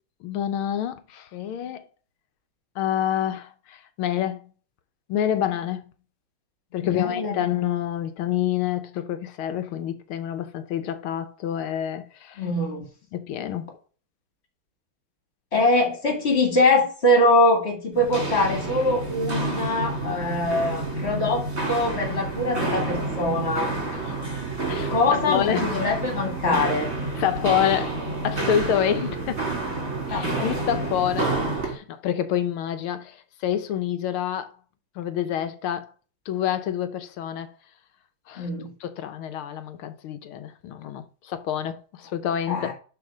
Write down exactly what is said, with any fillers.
Banana e uh, mele, mele e banane, perché ovviamente Mele. hanno vitamine, tutto quello che serve, quindi ti tengono abbastanza idratato e, Mm. e pieno. E se ti dicessero che ti puoi portare solo un eh, prodotto per la cura della persona, cosa non Sapone, ti dovrebbe mancare? sapone, assolutamente. Il Sapone. sapone. No, perché poi immagina, sei su un'isola proprio deserta, tu e altre due persone, Mm. tutto tranne la, la mancanza di igiene. No, no, no, sapone, Eh, assolutamente.